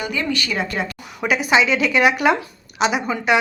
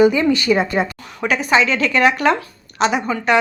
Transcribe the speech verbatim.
দিয়ে মিশিয়ে রাখি রাখি ওটাকে সাইডে ঢেকে রাখলাম আধা ঘন্টা